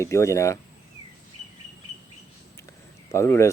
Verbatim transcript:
ပြောချင်တာဘာဖြစ်လို့လဲ